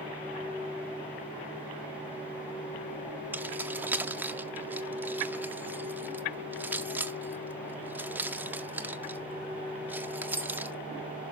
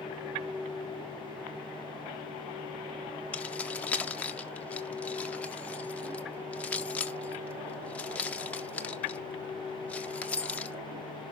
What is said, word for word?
(no speech)